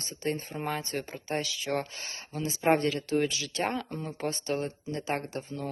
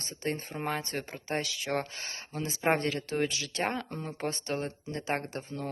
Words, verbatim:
інформацію про те, що вони справді рятують життя. Ми постили не так давно